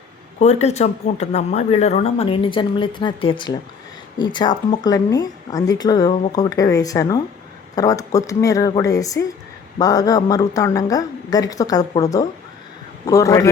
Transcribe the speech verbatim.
కోరికలు చంపు ఉంటుందమ్మా. వీళ్ళ రుణం మనం ఎన్ని జన్మలు ఎత్తినా తీర్చలేం. ఈ చేప ముక్కలన్నీ అందుట్లో ఒక్కొక్కటిగా వేసాను. తర్వాత కొత్తిమీర కూడా వేసి బాగా మరుగుతూ ఉండగా గరిటతో కదపకూడదు. కూర